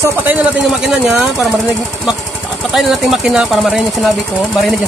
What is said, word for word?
So, patayin na natin yung makina niya para marinig, mak, patayin na natin yung makina para marinig yung sinabi ko, marinig yung